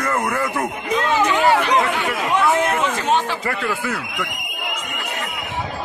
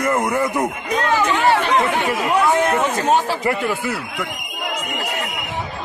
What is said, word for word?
يا ولاده شكل سليم شكل